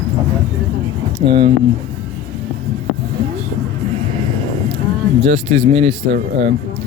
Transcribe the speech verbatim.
Um, Justice Minister, uh,